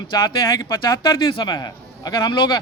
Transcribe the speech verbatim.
हम चाहते हैं कि पचहत्तर दिन समय है, अगर हम लोग